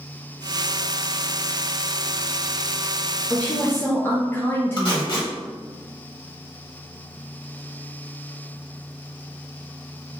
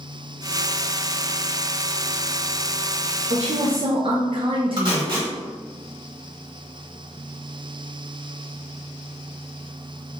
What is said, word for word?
But you are so unkind to me.